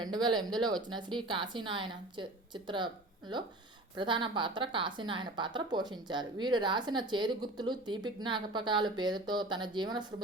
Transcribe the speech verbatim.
రెండు వేల ఎనిమిదిలో వచ్చిన శ్రీ కాశీనాయన చిత్రంలో ప్రధాన పాత్ర కాశీనాయన పాత్ర పోషించారు. వీరు రాసిన చేదు గుర్తులు, తీపి జ్ఞాపకాలు పేరుతో తన జీవన